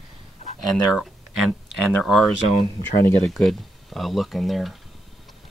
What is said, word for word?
and their and and their R zone. I'm trying to get a good uh, look in there.